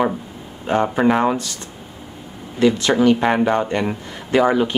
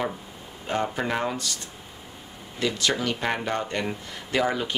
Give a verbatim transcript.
more uh, pronounced. They've certainly panned out, and they are looking